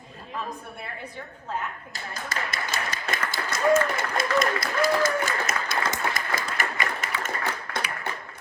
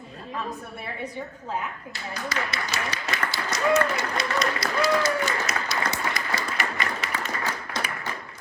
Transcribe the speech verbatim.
Um, so there is your plaque. Congratulations.